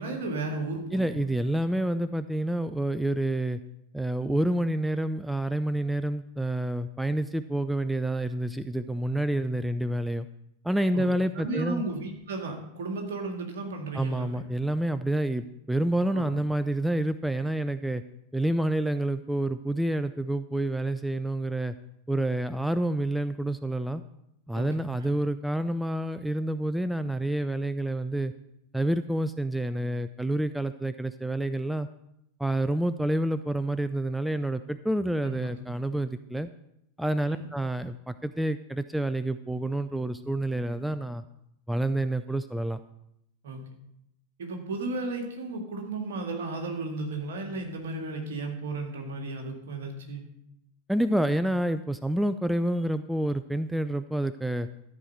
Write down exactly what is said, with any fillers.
இது வேற ஊர் இல்ல இது எல்லாமே வந்து பார்த்தீங்கன்னா, ஒ ஒரு அ ஒரு மணி நேரம், அரை மணி நேரம் அ பயணிச்சு போக வேண்டியதா இருந்துச்சு. இதுக்கு முன்னாடி இருந்த ரெண்டு வேலையும். ஆனா இந்த ஓகே. வேலைய அது பார்த்தீங்கன்னா, உங்க வீட்ல தான். குடும்பத்தோட இருந்துட்டு தான் பண்றீங்க ஆமா, ஆமா. எல்லாமே. எல்லாமே அப்படிதான் இ பெரும்பாலும் நான் அந்த மாதிரி தான் இருப்பேன். ஏன்னா, எனக்கு வெளி மாநிலங்களுக்கோ, ஒரு புதிய இடத்துக்கோ போய் வேலை செய்யணுங்கிற ஒரு ஆர்வம் இல்லன்னு கூட சொல்லலாம். அதன் ஓகேங்க. அது ஒரு காரணமா இருந்தபோதே நான் நெறைய வேலைகள வந்து தவிர்க்கவும் செஞ்சேன். எனக்கு கல்லூரி காலத்துல கிடைச்ச வேலைகள்லாம் அ ரொம்ப தொலைவுல போற மாரி இருந்ததுனால, என்னோட பெற்றோர்கள் அத ம்ஹ்ம். அனுமதிக்கல. அதனால ம். நான் பக்கத்திலேயே கிடைச்ச வேலைக்கு போகணுன்ற ஒரு சூழ்நிலையில தான் நான் வளர்ந்தேன்னு கூட சொல்லலாம். ஓகே. இப்ப புது வேலைக்கு உங்க குடும்பம் அதெல்லாம் ஆதரவு இருந்ததுங்களா? இல்ல இந்த மாரி வேலைக்கு ஏன் போறன்ற மாரி அதுக்கும் ஏதாச்சு கண்டிப்பா. ஏன்னா, இப்போ சம்பளம் குறைவுங்கிறப்போ, ஒரு பெண் தேடுறப்போ அதுக்கு